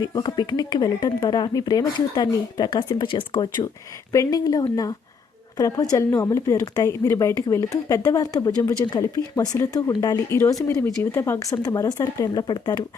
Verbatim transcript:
ఒక పిక్నిక్కి వెళ్ళటం ద్వారా మీ ప్రేమ జీవితాన్ని ప్రకాశింప చేసుకోవచ్చు. పెండింగ్లో ఉన్న ప్రపోజల్ను అమలు జరుగుతాయి. మీరు బయటకు వెళుతూ పెద్దవారితో భుజం భుజం కలిపి మసులుతూ ఉండాలి. ఈరోజు మీరు మీ జీవిత భాగస్వామితో మరోసారి ప్రేమలో పడతారు.